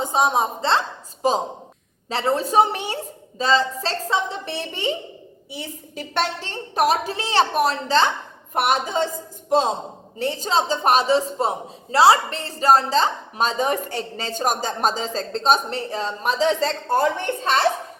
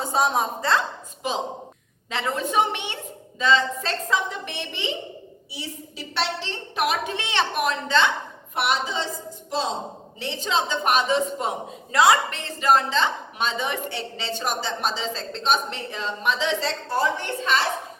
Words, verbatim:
chromosome of the sperm. That also means the sex of the baby is depending totally upon the father's sperm. Nature of the father's sperm, not based on the mother's egg, nature of the mother's egg, because uh, mother's egg always has